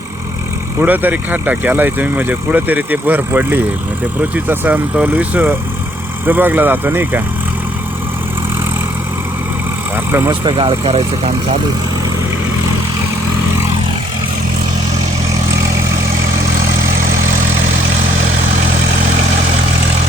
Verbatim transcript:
कुठंतरी खड्डा केलाय तुम्ही, म्हणजे कुठंतरी ते भर पडली, म्हणजे पृथ्वीचा समतोल विश्व दुबगला जातो नाही का. आपलं मस्त गाळ करायचं काम चालू.